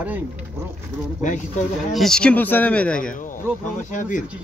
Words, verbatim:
Hech kim pul sanamaydi aka.